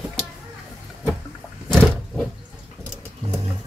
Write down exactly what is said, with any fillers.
(no speech)